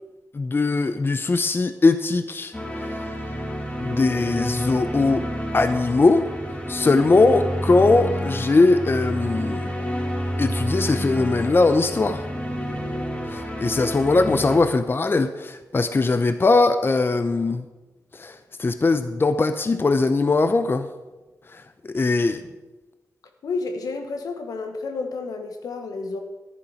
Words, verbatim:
de, du souci éthique des zoos-animaux seulement quand j'ai euh, étudié ces phénomènes-là en histoire. Et c'est à ce moment-là que mon cerveau a fait le parallèle. Parce que j'avais pas euh, cette espèce d'empathie pour les animaux avant, quoi. Et Oui, j'ai j'ai l'impression que pendant très longtemps dans l'histoire, les zoos